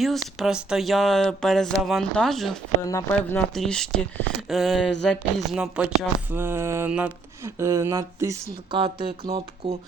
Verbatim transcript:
Просто я перезавантажив, напевно, трішки е, запізно почав е, над, е, натискати кнопку